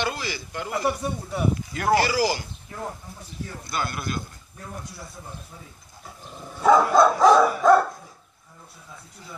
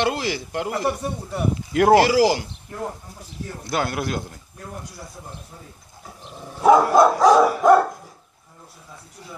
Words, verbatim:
Парує, парує. А как зовут, да? Ирон. Ирон. Ирон, он просто Ирон. Да, он развязанный. Ирон, чужая собака, смотри. Хорошая нас и чужая.